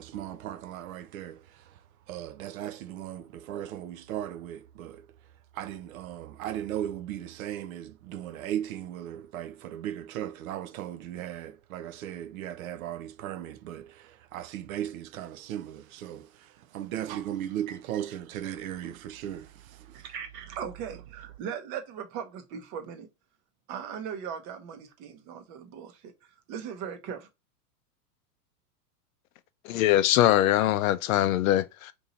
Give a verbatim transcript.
small parking lot right there. Uh, that's actually the one, the first one we started with, but I didn't, um, I didn't know it would be the same as doing an eighteen wheeler, like for the bigger truck, because I was told you had, like I said, you had to have all these permits, but I see basically it's kind of similar. So I'm definitely gonna be looking closer to that area for sure. Okay, let let the Republicans speak for a minute. I, I know y'all got money schemes and all this other bullshit. Listen very careful. Yeah, sorry, I don't have time today.